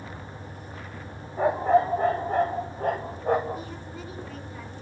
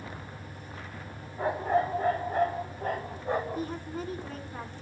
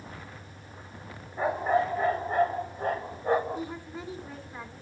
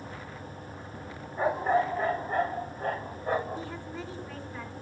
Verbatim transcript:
He has very great talent.